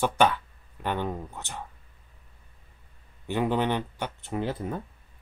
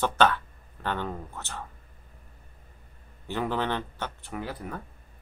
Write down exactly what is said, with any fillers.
썼다 라는 거죠. 이 정도면은 딱 정리가 됐나?